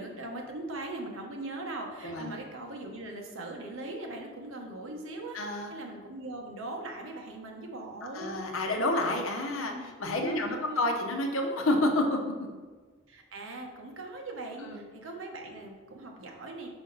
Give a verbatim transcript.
Qua tính toán thì mình hổng có nhớ đâu, nhưng mà cái câu ví dụ như là lịch sử, địa lý thì bạn nó cũng gần gũi xíu á, À. thế là mình cũng vô mình đố lại mấy bạn mình chứ bộ. Ờ, à, để đố lại, à, mà hễ đứa nào nó có coi thì nó nói trúng. À, cũng có chứ bạn, Ừm. thì có mấy bạn, à, cũng học giỏi nè,